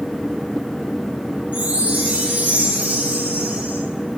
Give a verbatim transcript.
(no speech)